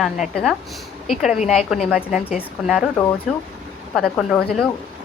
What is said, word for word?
అన్నట్టుగా ఇక్కడ వినాయకుడి నిమజ్జనం చేసుకున్నారు. రోజు పదకొండు రోజులు